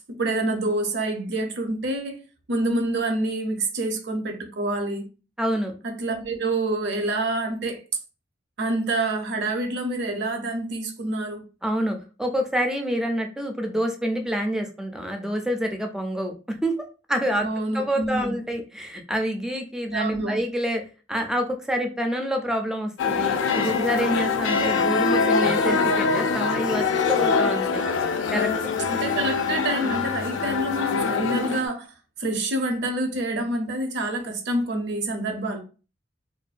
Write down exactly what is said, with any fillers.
ఇప్పుడేదన్నా దోస, ఇడ్లీ అట్లుంటే ముందు ముందు అన్నీ మిక్స్ చేసుకొని పెట్టుకోవాలి. అవును. అట్లా మీరు ఎలా అంటే అంత హడావిడిలో మీరెలా దాన్ని తీసుకున్నారు? అవును. ఒక్కొక్కసారి మీరన్నట్టు ఇప్పుడు దోస పిండి ప్లాన్ జేసుకుంటాం. ఆ దోసలు సరిగ్గా పొంగవు. అవి అవును. అతుక్కపోతా హ్మ్. ఉంటాయి. అవి గీకి దాన్ని అవును. పైకి లే ఆహ్, ఆహ్, ఒక్కొక్కసారి పెనంలో ప్రాబ్లమ్ ఒస్తది. ఒక్కొక్కసారి ఏం చేస్తామంటే గోధుమ పిండేసేసి పెట్టేస్తామా ఇవి అతుక్కపోతా ఉంటాయి. కరెక్ట్. అంటే కరెక్ట్ టైం అంటే రైట్ టైంలో మనం ఫైనల్‌గా ఫ్రెష్ వంటలు చేయడం అంటే అది చాలా కష్టం కొన్ని సందర్భాలు.